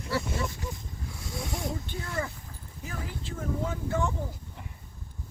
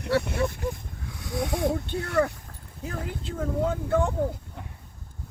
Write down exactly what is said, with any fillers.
Oh, Tira, he'll eat you in one gobble.